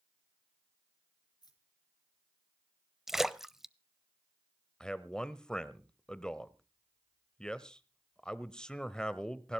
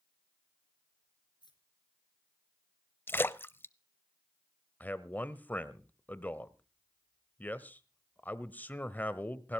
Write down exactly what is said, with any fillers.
I have one friend, a dog. Yes, I would sooner have Old Pepper